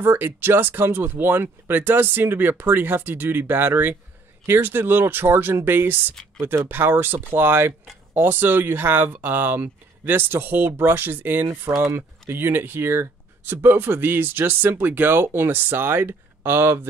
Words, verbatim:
It just comes with one, but it does seem to be a pretty hefty duty battery. Here's the little charging base with the power supply. Also, you have um, this to hold brushes in from the unit here. So both of these just simply go on the side of the